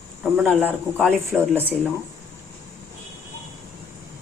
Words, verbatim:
ரொம்ப நல்லாயிருக்கும். காலிஃப்ளவரில் செய்யலாம்.